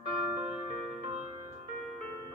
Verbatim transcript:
(no speech)